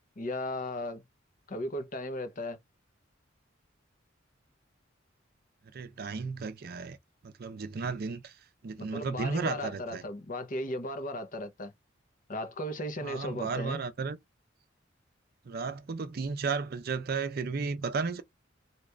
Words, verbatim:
या कभी कोई टाइम रहता है? अरे टाइम का क्या है, मतलब जितना दिन, जितना मतलब मतलब दिन बार ही भर बार आता आता रहता है। रहता है, बात यही है, बार बार आता रहता है। रात को भी सही से नहीं हाँ, सो बार पाते हैं। बार आता रहता, रात को तो तीन चार बज जाता है फिर भी पता नहीं चलता।